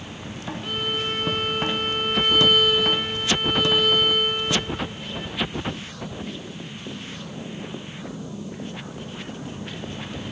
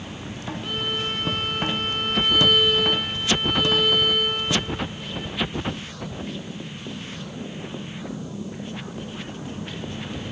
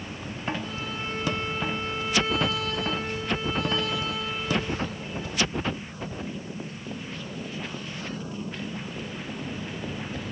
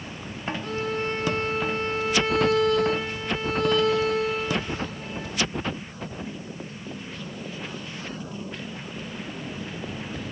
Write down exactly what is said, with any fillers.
(no speech)